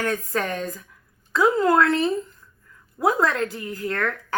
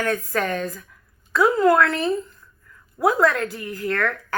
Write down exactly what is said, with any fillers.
And it says, "Good morning. What letter do you hear